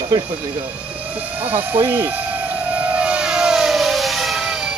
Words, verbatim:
あ、かっこいい。